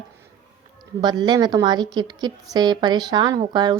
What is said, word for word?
बदले में तुम्हारी किट किट से परेशान होकर